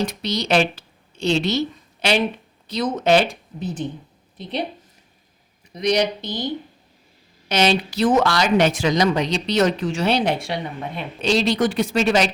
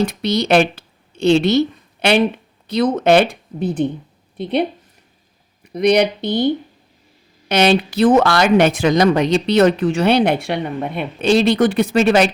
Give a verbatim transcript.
P at A D and Q at B D. ठीक है, where P and Q are natural number. ये P और Q जो है नेचुरल नंबर है. A D को किस में डिवाइड